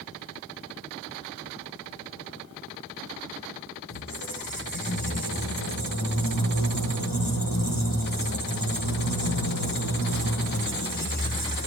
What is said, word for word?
(no speech)